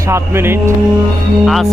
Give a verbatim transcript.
সাত মিনিট। আজ